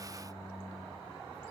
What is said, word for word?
(no speech)